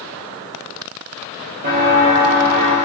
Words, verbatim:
(no speech)